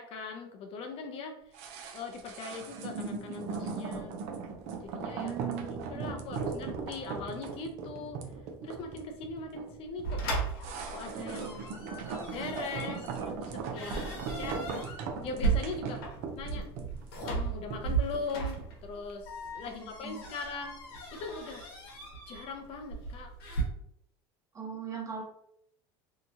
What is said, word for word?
kan kebetulan kan dia uh, dipercaya juga tangan kanan bosnya, jadinya ya udahlah aku harus ngerti awalnya gitu. Terus makin kesini makin kesini kok ada yang beres, ya ya biasanya juga nanya ehm, udah makan belum, terus lagi ngapain sekarang, itu udah jarang banget Kak. Oh yang kalau